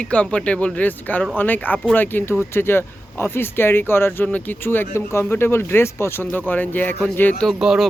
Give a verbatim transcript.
comfortable dress, কারণ অনেক আপুরা কিন্তু হচ্ছে যে অফিস ক্যারি করার জন্য কিছু একদম কমফোর্টেবল ড্রেস পছন্দ করেন, যে এখন যেহেতু গরম